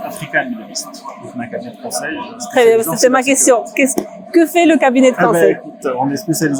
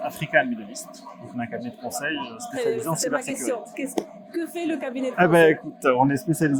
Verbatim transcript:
Africa Middle East. Donc, on a un cabinet de conseil. Très bien, c'était ma question. Qu'est-ce, que fait le cabinet de conseil? Ah ben, écoute, on est spécialisé